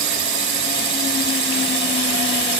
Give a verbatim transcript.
(no speech)